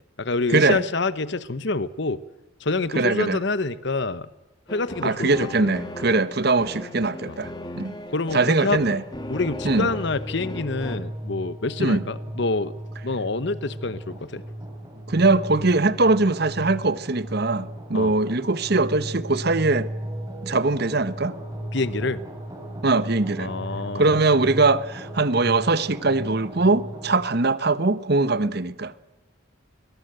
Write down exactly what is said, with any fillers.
약간 우리 그래. 으쌰으쌰하게 진짜 점심에 먹고 저녁에 또 그래, 소주 한잔 그래. 해야 되니까 회 같은 게 더 아, 좋을 그게 것 같아. 좋겠네. 그래, 부담 없이 그게 낫겠다. 음. 그러면 잘 그렇게 하고 생각했네. 우리 그럼 집 가는 음. 날 비행기는 뭐 몇 시쯤 음. 할까? 너 넌 어느 때 집 가는 게 좋을 것 같아? 그냥 거기 해 떨어지면 사실 할 거 없으니까 어 뭐 일곱 시, 여덟 시 그 사이에 잡으면 되지 않을까? 비행기를 어, 비행기를. 어 그러면 우리가 한 뭐 여섯 시까지 놀고 차 반납하고 공원 가면 되니까.